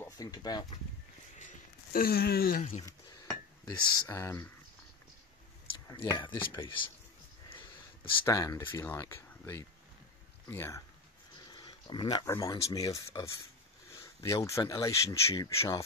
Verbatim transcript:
Got to think about uh, this, um, yeah, this piece, the stand, if you like. The yeah, I mean that reminds me of of the old ventilation tube shaft